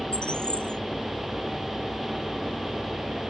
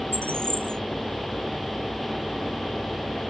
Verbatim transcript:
(no speech)